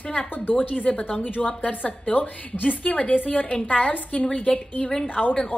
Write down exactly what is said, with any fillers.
मैं आपको दो चीजें बताऊंगी जो आप कर सकते हो जिसकी वजह से your entire skin will get इवेंड out and